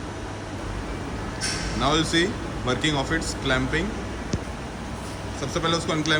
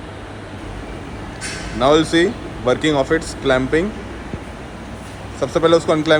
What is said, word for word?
Now will see working of its clamping. सबसे पहले उसको अनक्लैम्प